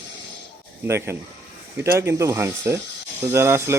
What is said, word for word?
দেখেন এটা কিন্তু ভাঙছে। তো যারা আসলে